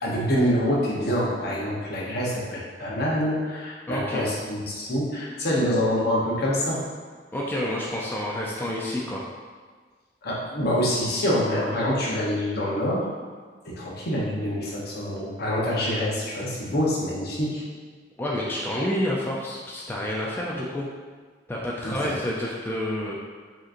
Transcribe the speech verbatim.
avec deux numéros, tu es bien. Par exemple, la Grèce, ça peut être pas mal, la OK. Croatie aussi. Tu sais, aller dans un endroit un peu comme ça. OK, mais moi je pense en restant ici, quoi. Ah, bah aussi ici, en vrai, hein. Par exemple, tu vas à l'île dans le nord, tu es tranquille avec deux mille cinq cents euros. Par exemple, à Gérès, tu vois, c'est beau, c'est magnifique. Ouais, mais tu t'ennuies à force, si tu rien à faire du coup. T'as pas de Mais travail, ça ça veut dire que